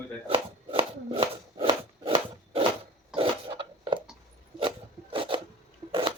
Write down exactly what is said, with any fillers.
(no speech)